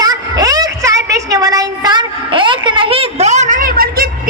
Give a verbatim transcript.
एक चाय बेचने वाला इंसान एक नहीं दो नहीं बल्कि